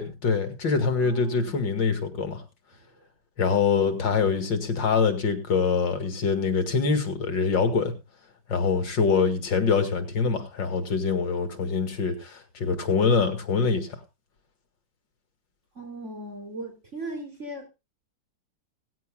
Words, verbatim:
对，这是他们乐队最出名的一首歌嘛。然后它还有一些其他的这个一些那个轻金属的这些摇滚，然后是我以前比较喜欢听的嘛，然后最近我又重新去这个重温了重温了一下。哦，我听了一些